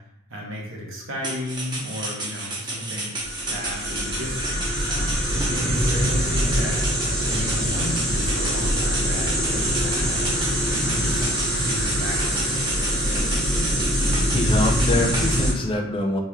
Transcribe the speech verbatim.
uh, makes it exciting, or you know something that happens in history. That you want to do for a long time that you know, İlhamda sensiler